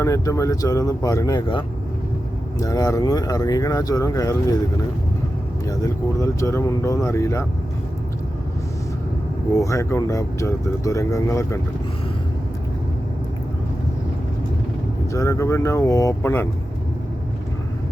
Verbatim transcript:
ഏറ്റവും വലിയ ചുരം ഒന്ന് പറയണേക്കാം. ഞാൻ ഇറങ്ങി ഇറങ്ങിക്കണ ആ ചുരം കയറും ചെയ്തിക്കണ്. അതിൽ കൂടുതൽ ചുരം ഉണ്ടോയെന്ന് അറിയില്ല. ഗുഹയൊക്കെ ഉണ്ട് ആ ചുരത്തിൽ, തുരങ്കങ്ങളൊക്കെ ഉണ്ട്. ചുരമൊക്കെ പിന്നെ ഓപ്പണാണ്.